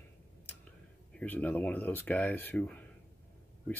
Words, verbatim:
Here's another one of those guys who we